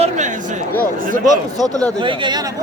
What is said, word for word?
Var mı ense? Yo'q, siz bor sotiladi.